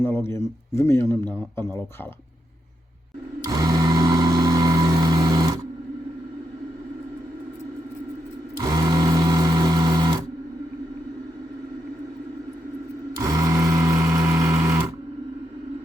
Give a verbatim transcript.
analogiem wymienionym na analog Hala.